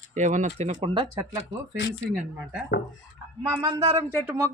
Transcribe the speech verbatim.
ఏమన్నా తినకుండా చెట్లకు ఫెన్సింగ్ అనమాట. మా మందారం చెట్టు మొక్క